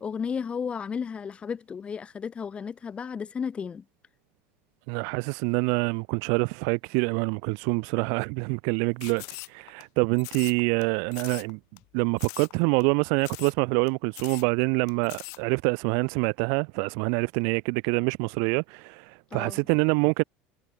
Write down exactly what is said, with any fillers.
أغنية هو عاملها لحبيبته وهي أخدتها وغنتها بعد سنتين. انا حاسس ان انا ما كنتش عارف حاجات كتير قوي عن ام كلثوم بصراحه قبل ما اكلمك دلوقتي. طب انتي آه، انا انا لما فكرت في الموضوع مثلا، انا كنت بسمع في الاول ام كلثوم، وبعدين لما عرفت اسمهان سمعتها، فاسمهان عرفت ان هي كده كده مش مصريه. اه. فحسيت ان انا ممكن